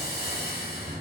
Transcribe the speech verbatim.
(no speech)